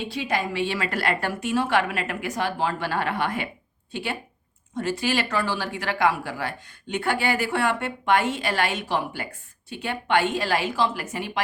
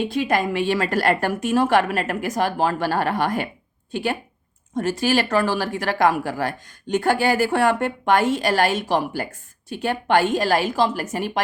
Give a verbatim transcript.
एक ही टाइम में ये मेटल एटम तीनों कार्बन एटम के साथ बॉन्ड बना रहा है, ठीक है, और ये थ्री इलेक्ट्रॉन डोनर की तरह काम कर रहा है। लिखा क्या है देखो यहाँ पे, पाई एलाइल कॉम्प्लेक्स, ठीक है, पाई एलाइल कॉम्प्लेक्स यानी